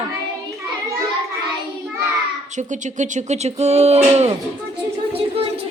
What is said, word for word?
Cuku cuku cuku cuku.